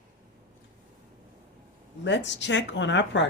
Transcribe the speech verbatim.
Let's check on our progress.